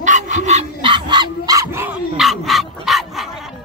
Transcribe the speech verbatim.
(no speech)